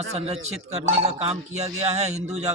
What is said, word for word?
संरक्षित करने का काम किया गया है। हिंदू